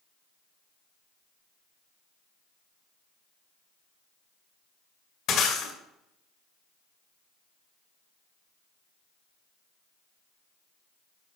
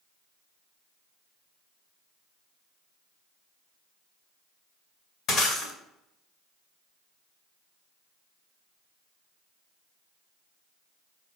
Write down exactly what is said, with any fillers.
(no speech)